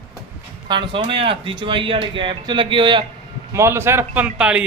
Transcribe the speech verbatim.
ਥਣ ਸੋਹਣੇ ਹੱਥ ਦੀ ਚਵਾਈ ਵਾਲੇ ਗੈਪ 'ਚ ਲੱਗੇ ਹੋਏ ਆ। ਮੁੱਲ ਸਿਰਫ ਪੰਤਾਲੀ